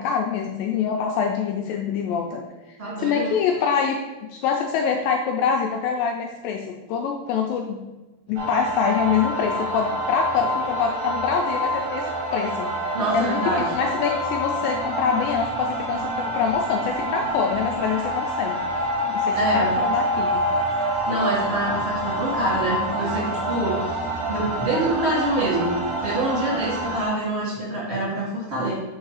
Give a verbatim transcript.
caro mesmo, cem mil uma passadinha de ida de volta. Tá Se bem doido. que pra ir, basta você ver, pra ir pro Brasil, qualquer lugar é mais preço. Todo canto de passagem é o mesmo preço. Você pode ir pra fora, como você pode ficar no Brasil, vai ter esse preço. Nossa, É é muito difícil. Mas verdade. se bem que se você comprar bem antes, pode ter condição de promoção. Não sei se pra fora, né? Mas pra você consegue. Não sei se pra É. fora daqui. Não, mas a passagem tá tão cara, né? Eu sei que, tipo, dentro do Brasil mesmo. Teve um dia desse que eu tava vendo, acho que era pra era pra Fortaleza.